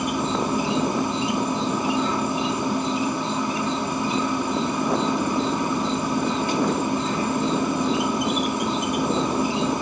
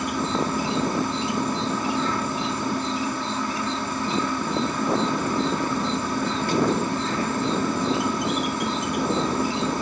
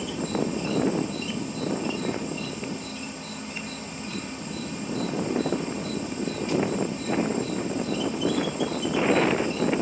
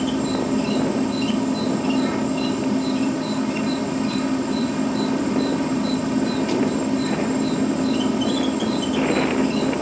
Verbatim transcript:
(no speech)